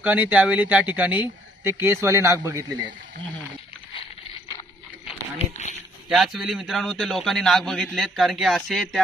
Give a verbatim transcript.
लोकांनी त्यावेळी त्या ठिकाणी ते केसवाले नाग बघितलेले आहेत आणि त्याच वेळी मित्रांनो ते लोकांनी नाग बघितलेत कारण की असे त्या